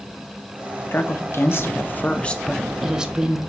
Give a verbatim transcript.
struggled against it at first, but it has been